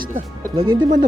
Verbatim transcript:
na. Lagi hindi man